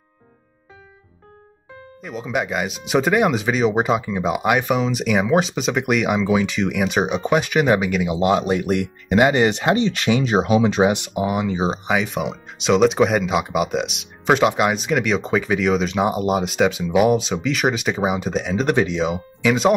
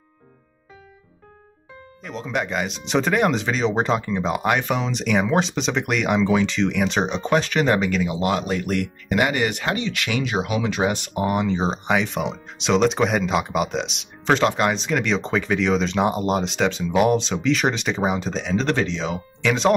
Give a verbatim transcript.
Hey, welcome back, guys. So today on this video, we're talking about iPhones, and more specifically, I'm going to answer a question that I've been getting a lot lately, and that is, how do you change your home address on your iPhone? So let's go ahead and talk about this. First off, guys, it's going to be a quick video. There's not a lot of steps involved, so be sure to stick around to the end of the video. And it's all